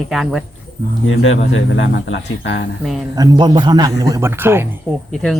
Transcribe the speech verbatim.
การเบิดยืมเด้อบ่เสยเวลามาตลาดสีปลานะแม่นอันบอนบ่เท่าหนักนี่บ่บอนขายนี่โอ้อีเทิง